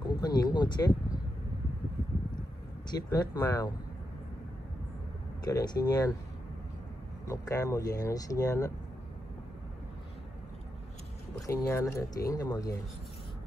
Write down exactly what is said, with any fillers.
Cũng có những con chép chip led màu cho đèn xi nhan, một cam màu vàng xi nhan đó, xi nhan nó sẽ chuyển cho màu vàng.